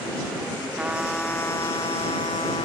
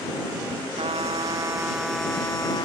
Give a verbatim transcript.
(no speech)